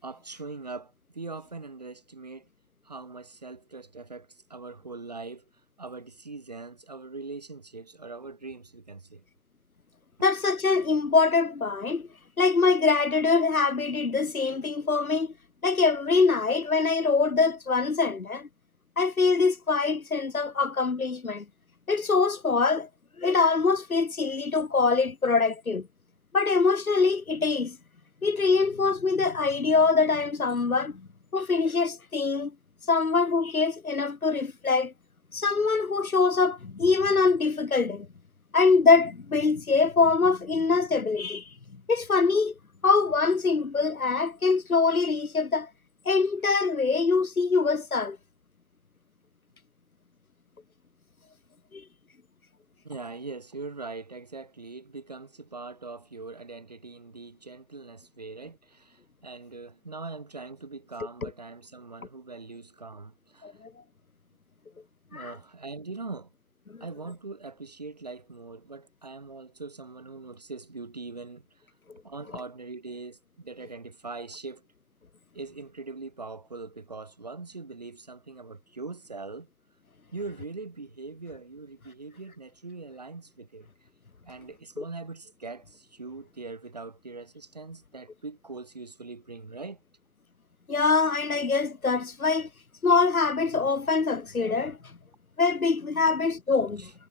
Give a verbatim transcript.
of showing up, we often underestimate how much self trust affects our whole life, our decisions, our relationships, or our dreams, we can say. That's such an important point. Like my gratitude habit did the same thing for me. Like every night when I wrote that one sentence, I feel this quiet sense of accomplishment. It's so small, it almost feels silly to call it productive. But emotionally, it is. It reinforced me the idea that I am someone who finishes things, someone who cares enough to reflect, someone who shows up even on difficult days, and that builds a form of inner stability. It's funny how one simple act can slowly reshape the entire way you see yourself. Yeah, yes, you're right, exactly. It becomes a part of your identity in the gentleness way, right? And uh, now I'm trying to be calm, but I'm someone who values calm. Uh, and you know, I want to appreciate life more, but I am also someone who notices beauty even on ordinary days. That identify shift is incredibly powerful because once you believe something about yourself, your really behavior, your behavior naturally aligns with it. And small habits gets you there without the resistance that big goals usually bring, right? Yeah, and I guess that's why small habits often succeeded, where big habits don't.